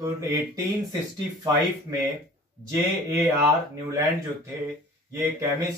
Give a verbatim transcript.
तो अठारह सौ पैंसठ में जे ए आर न्यूलैंड जो थे ये केमिस्ट